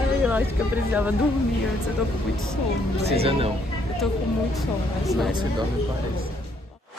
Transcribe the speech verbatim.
Eu acho que eu precisava dormir, eu tô com muito sono. Precisa não. Eu tô com muito sono. Não, se dorme parece.